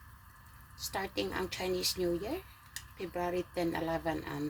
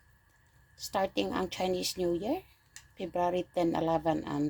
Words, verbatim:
starting ang Chinese New Year, February ten, eleven, and